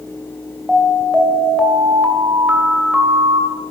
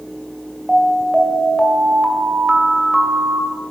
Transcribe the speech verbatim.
(no speech)